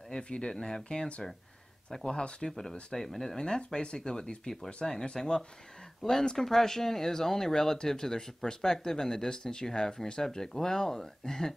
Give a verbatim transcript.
if you didn't have cancer. It's like, well, how stupid of a statement. I mean, that's basically what these people are saying. They're saying, well, lens compression is only relative to the perspective and the distance you have from your subject. Well,